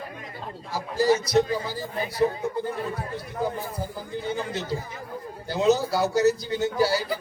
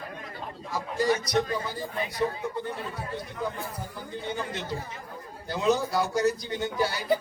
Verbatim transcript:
आपल्या इच्छेप्रमाणे मनसोक्तपणे मोठी कुस्तीचा मान सन्मान देऊन इनाम देतो. त्यामुळं गावकऱ्यांची विनंती आहे की